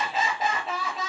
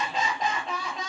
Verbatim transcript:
(no speech)